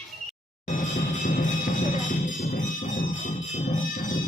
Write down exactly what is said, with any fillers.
(no speech)